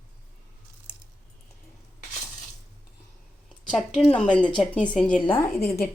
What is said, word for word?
சட்டுன்னு நம்ம இந்த சட்னி செஞ்சிடலாம். இதுக்கு